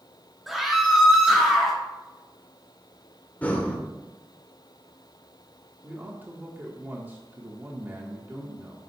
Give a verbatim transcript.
We ought to look at once to the one man you don't know.